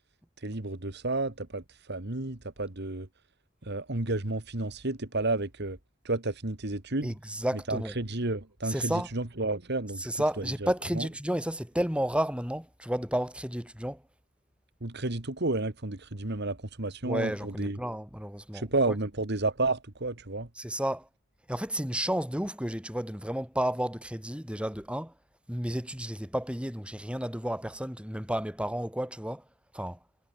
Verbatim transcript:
T'es libre de ça, t'as pas de famille, t'as pas de euh, engagement financier, t'es pas là avec. Euh, tu vois, t'as fini tes études, mais t'as un Exactement. crédit, euh, t'as un C'est crédit ça, étudiant que tu dois faire, donc c'est du coup tu ça. dois aller J'ai pas de crédit directement. étudiant et ça, c'est tellement rare maintenant, tu vois, de pas avoir de crédit étudiant. Ou de crédit tout court, il y en a qui font des crédits même à la consommation, Ouais, j'en pour connais des. plein, hein, Je sais malheureusement. pas, Ouais, même pour des apparts ou quoi, tu vois. c'est ça. Et en fait, c'est une chance de ouf que j'ai, tu vois, de ne vraiment pas avoir de crédit, déjà de un. Mes études, je les ai pas payées, donc j'ai rien à devoir à personne, même pas à mes parents ou quoi, tu vois. Enfin,